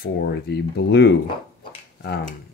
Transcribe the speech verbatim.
for the blue um,